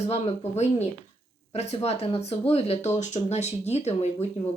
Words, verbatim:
з вами повинні працювати над собою для того, щоб наші діти в майбутньому